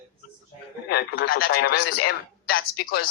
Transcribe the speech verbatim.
Yeah, because it's a chain of evidence. That's because